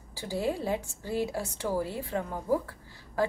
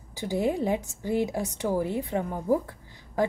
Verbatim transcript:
Today let's read a story from a book, A